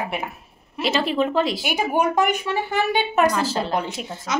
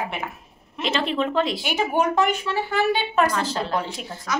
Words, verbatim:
থাকবে না। এটাও কি গোল্ড পলিশ? এটা গোল্ড পলিশ মানে হান্ড্রেড পার্সেন্ট গোল্ড পলিশ। ঠিক আছে,